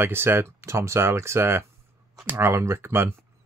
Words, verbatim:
like I said, Tom Selleck's uh, Alan Rickman,